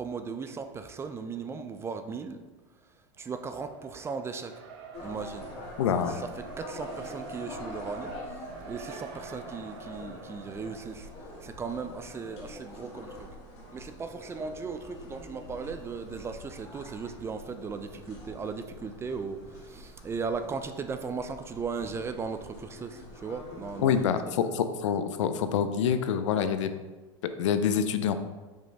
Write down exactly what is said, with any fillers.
promo de huit cents personnes au minimum, voire mille, tu as quarante pour cent d'échecs, imagine. Oula. Ça fait quatre cents personnes qui échouent leur année et six cents personnes qui, qui, qui réussissent. C'est quand même assez, assez gros comme truc. Mais c'est pas forcément dû au truc dont tu m'as parlé, de, des astuces et tout, c'est juste dû en fait de la difficulté, à la difficulté au, et à la quantité d'informations que tu dois ingérer dans notre cursus, tu vois. Dans, dans... Oui, bah, faut, faut, faut, faut, faut pas oublier que voilà, il y a des, il y a des étudiants